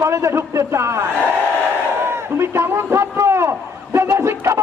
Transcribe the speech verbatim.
কলেজে ঢুকতে চায়। তুমি কেমন ছাত্র যে শিক্ষা